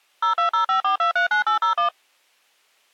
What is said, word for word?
(no speech)